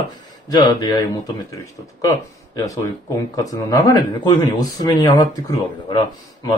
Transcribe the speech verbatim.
じゃあ出会いを求めてる人とか、いやそういう婚活の流れでね、こういうふうにおすすめに上がってくるわけだから、まあ